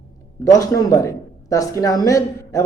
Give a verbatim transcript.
দশ নম্বরে তাসকিন আহমেদ